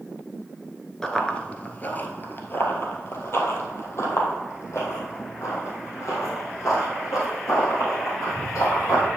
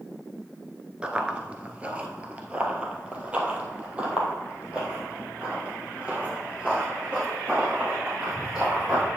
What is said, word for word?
(no speech)